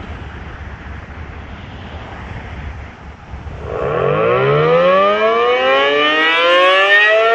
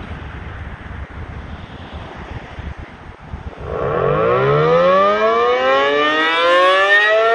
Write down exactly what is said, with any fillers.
(no speech)